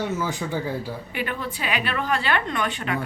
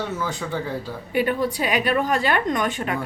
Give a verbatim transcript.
নয়শো টাকা। এটা এটা হচ্ছে এগারো হাজার নয়শো টাকা।